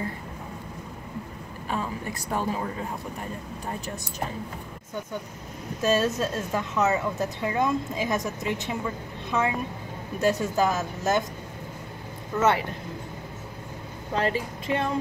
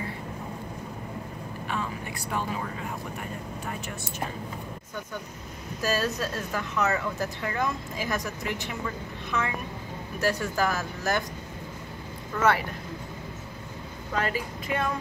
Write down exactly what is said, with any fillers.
um, expelled in order to help with di digestion. So, so this is the heart of the turtle. It has a three-chambered heart. This is the left, right, right atrium.